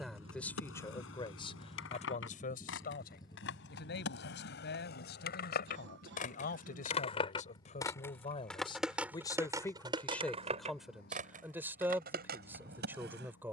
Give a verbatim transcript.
understand this feature of grace at one's first starting. It enables us to bear with steadiness of heart the after-discoveries of personal vileness which so frequently shake the confidence and disturb the peace of the children of God.